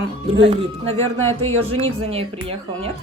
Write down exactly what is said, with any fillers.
Наверное, это ее жених за ней приехал, нет?